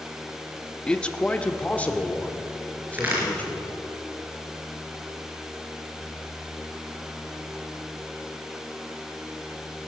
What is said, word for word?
It's quite a possible one, said Dmitri.